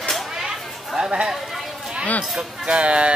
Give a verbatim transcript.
Đấy mẹ. Ừ. Cực